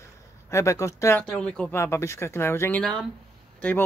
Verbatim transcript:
Hebek od Teatraumy koupila babička k narozeninám. Tady